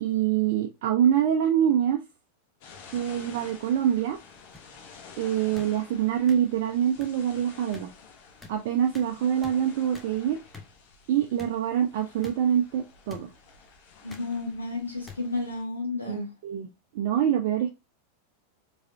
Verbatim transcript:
Y a una de las niñas que iba de Colombia eh, le asignaron literalmente el lugar en la favela. Apenas se bajó del avión tuvo que ir y le robaron absolutamente todo. No manches, qué mala onda. Y, no, y lo peor es